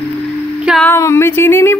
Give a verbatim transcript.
क्या मम्मी चीनी नहीं